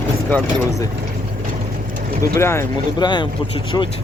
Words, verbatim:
Ось так, друзі. Удобряємо, удобряємо по чуть-чуть.